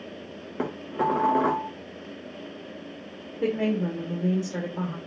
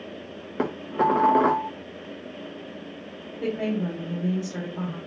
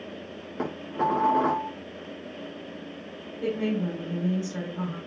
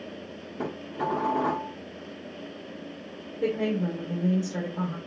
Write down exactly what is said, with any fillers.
Big Bang Run when the rain started behind.